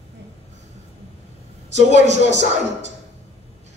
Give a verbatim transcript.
So what is your assignment?